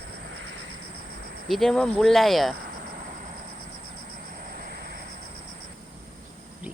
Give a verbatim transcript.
이름은 몰라요.